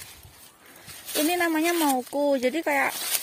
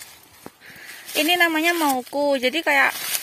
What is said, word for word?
Ini namanya mauku, jadi kayak